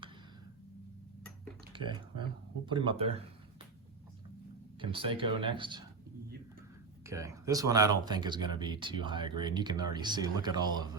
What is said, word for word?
Okay, well, we'll put him up there. Canseco next. Yep. Okay, this one I don't think is going to be too high grade. You can already see, look at all of the